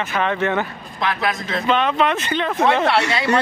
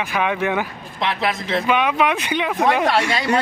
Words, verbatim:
Sabi na. Papas din. Papas sila sila.